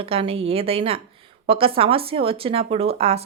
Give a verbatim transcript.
కానీ ఏదైనా ఒక సమస్య వచ్చినప్పుడు ఆ